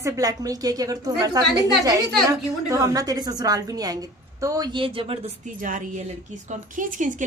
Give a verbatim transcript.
से ब्लैकमेल किया कि अगर तू हमारे साथ नहीं जाएगी तो हम ना तेरे ससुराल भी नहीं आएंगे। तो ये जबरदस्ती जा रही है लड़की, इसको हम खींच खींच के